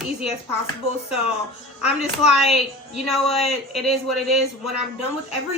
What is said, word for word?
easy as possible. So I'm just like, you know what? It is what it is. When I'm done with everything,